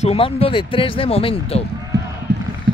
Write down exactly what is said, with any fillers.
Sumando de tres de momento.